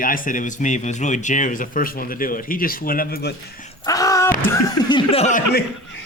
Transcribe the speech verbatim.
I said it was me, but it was really Jerry was the first one to do it. He just went up and goes, ah! You know what I mean?